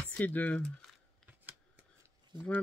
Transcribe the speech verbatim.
c'est de... On voit